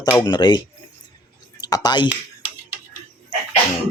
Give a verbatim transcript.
tawag na rin. Atay.